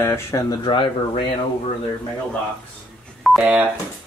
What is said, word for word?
And the driver ran over their mailbox. Yeah.